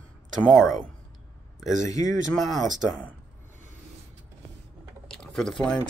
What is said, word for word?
Tomorrow is a huge milestone for the Flame